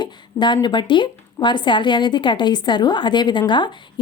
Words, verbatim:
దాన్ని బట్టి వారు శాలరీ అనేది కేటాయిస్తారు. అదేవిధంగా